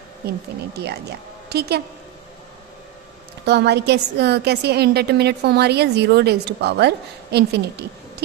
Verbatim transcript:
Infinity आ गया। ठीक है, तो हमारी कैस कैसी इंडेटर्मिनेट फॉर्म आ रही है, zero raise to power infinity.